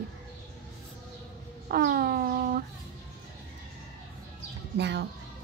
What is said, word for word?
Aww. Now,